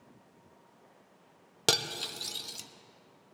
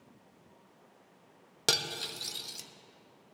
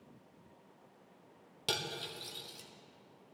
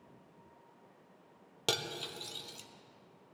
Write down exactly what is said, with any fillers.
(no speech)